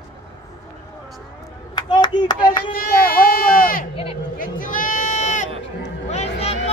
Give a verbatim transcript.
Go defense in there, hold on! Get it, get to it!